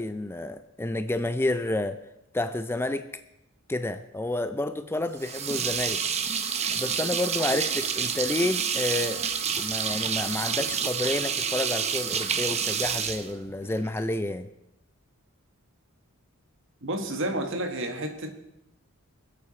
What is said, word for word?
ان إن الجماهير بتاعت الزمالك كده، هو برضو اتولد وبيحبوا الزمالك. بس انا برضو معرفتش انت ليه آه، ما يعني ما, ما عندكش قابليه انك تتفرج على الكوره الاوروبيه وتشجعها زي ال- زي المحليه يعني. بص، زي ما قلت لك، هي حته